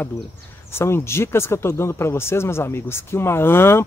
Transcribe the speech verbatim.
São dicas que eu estou dando para vocês, meus amigos, que uma ampla